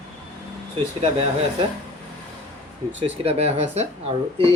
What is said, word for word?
চুইচকেইটা বেয়া হৈ আছে চুইচকেইটা বেয়া হৈ আছে আৰু এই